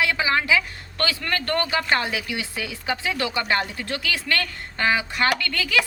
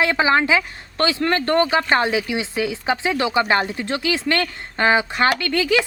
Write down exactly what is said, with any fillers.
ये प्लांट है तो इसमें मैं दो कप डाल देती हूँ, इससे इस कप से दो कप डाल देती हूँ, जो कि इसमें खाद भी भीगी